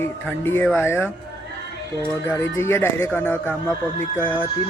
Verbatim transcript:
ઠંડી એ વાયા તો હવે ઘરે જઈએ ડાયરેક્ટ. અને કામમાં પબ્લિક હતી